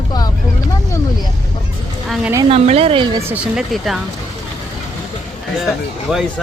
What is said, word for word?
അങ്ങനെ നമ്മൾ റെയിൽവേ സ്റ്റേഷനിൽ എത്തിയിട്ടാ.